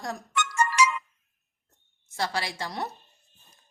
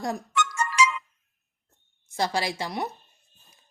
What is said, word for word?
Suffer అవుతాము.